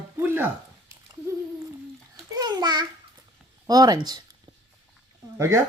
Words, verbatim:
Orange.